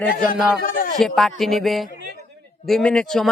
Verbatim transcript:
এর জন্য সে প্রার্থী নিবে দুই মিনিট সময়